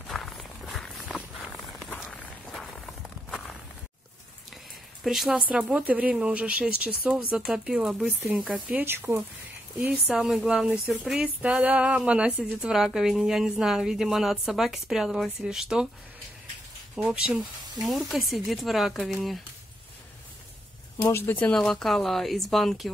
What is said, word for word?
Пришла с работы, время уже шесть часов, затопила быстренько печку. И самый главный сюрприз, та-дам, она сидит в раковине. Я не знаю, видимо, она от собаки спряталась или что. В общем, Мурка сидит в раковине. Может быть, она лакала из банки